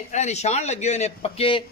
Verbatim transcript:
ਇਹ ਨਿਸ਼ਾਨ ਲੱਗੇ ਹੋਏ ਨੇ ਪੱਕੇ